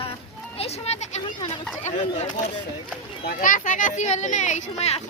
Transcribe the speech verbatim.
এই সময় এখন ঠান্ডা করছে, এখন কাছাকাছি হলে না এই সময় আসা